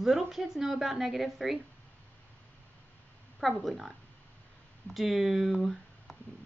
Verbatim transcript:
little kids know about negative three? Probably not. Do